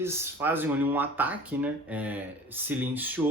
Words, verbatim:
Eles fazem ali um ataque, né, é, silencioso.